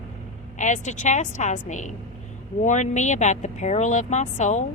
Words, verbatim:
as to chastise me, warn me about the peril of my soul?